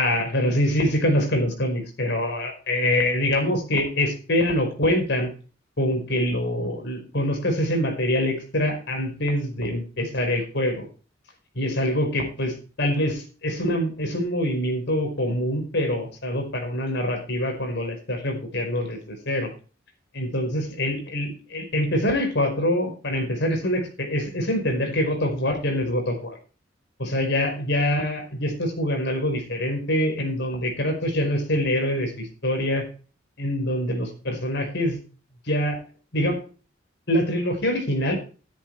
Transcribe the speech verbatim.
Ah, pero sí, sí, sí conozco los cómics, pero eh, digamos que esperan o cuentan con que lo conozcas ese material extra antes de empezar el juego. Y es algo que pues tal vez es una, es un movimiento común, pero usado para una narrativa cuando la estás refugiando desde cero. Entonces, el, el- el empezar el cuatro para empezar, es, una, expe- es, es entender que God of War ya no es God of War. O sea, ya, ya, ya estás jugando algo diferente, en donde Kratos ya no es el héroe de su historia, en donde los personajes ya, digamos, la trilogía original